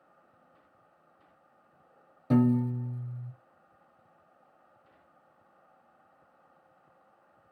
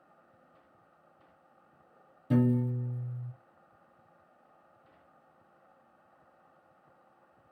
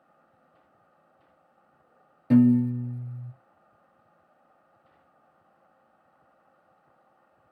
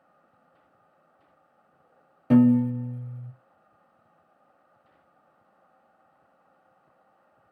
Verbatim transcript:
(no speech)